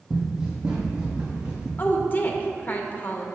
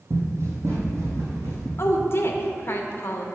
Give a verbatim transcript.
Oh, Dick, cried Polly.